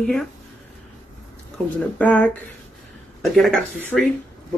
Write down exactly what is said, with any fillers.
here. Comes in the back. Again, I got this for free.